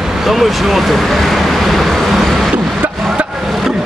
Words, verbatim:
Tamo junto.